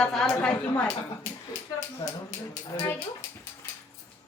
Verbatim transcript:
आलं काय की माय